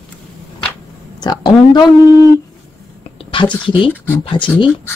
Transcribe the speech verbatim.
자, 엉덩이 바지 길이, 어, 바지